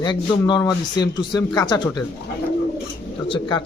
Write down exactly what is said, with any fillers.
একদম normally same to same কাঁচা ঠোঁটের, এটা হচ্ছে